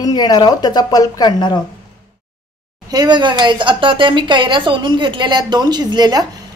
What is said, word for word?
घेणार आहोत, त्याचा पल्प काढणार आहोत। हे बघा गाईज, आता त्या मी कैऱ्या सोलून घेतलेल्या आहेत दोन शिजलेल्या,